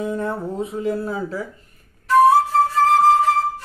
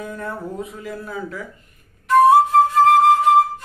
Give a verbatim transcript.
ఊసులు ఎన్నంటే